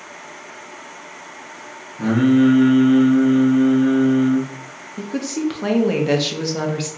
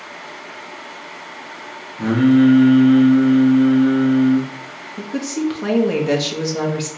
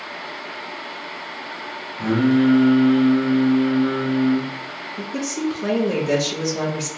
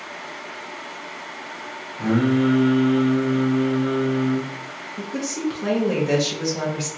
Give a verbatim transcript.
Mm. He could see plainly that she was not